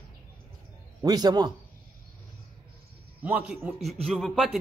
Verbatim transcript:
Oui, c'est moi. Moi qui, je ne veux pas te